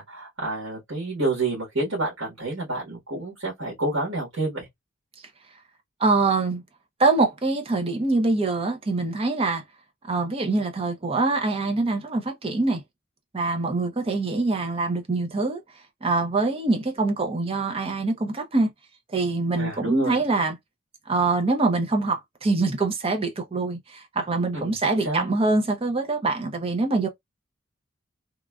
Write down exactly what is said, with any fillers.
À, cái điều gì mà khiến cho bạn cảm thấy là bạn cũng sẽ phải cố gắng để học thêm vậy? Ờ, tới một cái thời điểm như bây giờ á, thì mình thấy là, ờ, ví dụ như là thời của a i nó đang rất là phát triển này, và mọi người có thể dễ dàng làm được nhiều thứ, ờ, với những cái công cụ do a i nó cung cấp ha. Thì mình À, đúng cũng rồi, thấy là, ờ, nếu mà mình không học thì mình cũng sẽ bị tụt lùi, hoặc là mình cũng ừm, sẽ chính bị xác. chậm hơn so với với các bạn. Tại vì nếu mà dùng